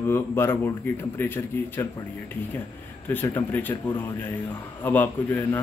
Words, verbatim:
बारह वोल्ट की टेम्परेचर की चल पड़ी है, ठीक है। तो इससे टेम्परेचर पूरा हो जाएगा। अब आपको जो है ना